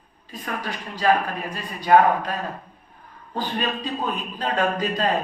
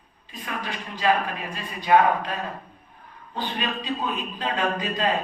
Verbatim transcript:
तीसरा दृष्टिकोण जार का दिया, जैसे जार होता है ना, उस व्यक्ति को इतना ढक देता है